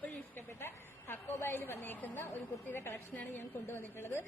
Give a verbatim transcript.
ഇഷ്ടപ്പെട്ട ഹക്കോബായിൽ വന്നേക്കുന്ന ഒരു കുർത്തിയുടെ കളക്ഷനാണ് ഞാൻ കൊണ്ടുവന്നിട്ടുള്ളത്.